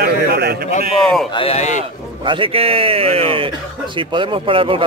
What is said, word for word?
Ahí, ahí. Así que bueno, si podemos parar el volcán.